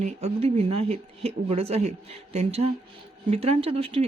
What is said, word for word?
अगदी भिन्न आहेत हे उघडच आहे. त्यांच्या मित्रांच्या दृष्टीने